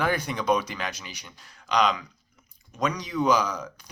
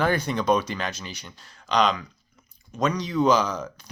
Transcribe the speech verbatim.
another thing about the imagination. Um, when you uh,